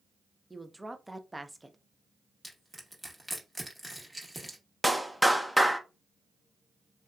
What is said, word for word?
You will drop that basket.